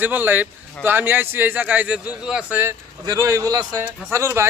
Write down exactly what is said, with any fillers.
জীবন life তো আমি আইছি এই জায়গায় যে জুজু আছে যে রহিবুল আছে হাসানুর ভাই